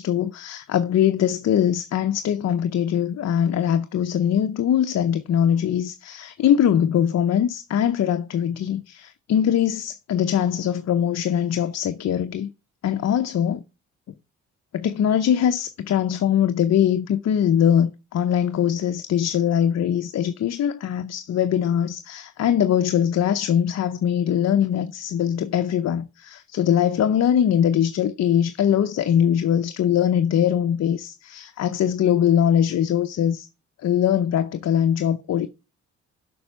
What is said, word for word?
to upgrade the skills and stay competitive and adapt to some new tools and technologies, improve the performance and productivity, increase the chances of promotion and job security. And also, technology has transformed the way people learn. Online courses, digital libraries, educational apps, webinars, and the virtual classrooms have made learning accessible to everyone. So, the lifelong learning in the digital age allows the individuals to learn at their own pace, access global knowledge resources, learn practical and job